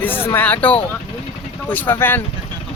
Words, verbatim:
This is my auto, Pushpa fan.